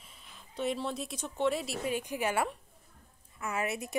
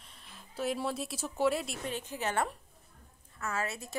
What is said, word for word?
তো এর মধ্যে কিছু করে ডিপে রেখে গেলাম। আর এদিকে